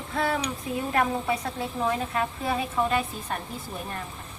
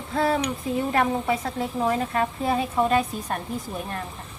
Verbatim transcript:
เพิ่มซีอิ๊วดำลงไปสักเล็กน้อยนะคะเพื่อให้เขาได้สีสันที่สวยงามค่ะ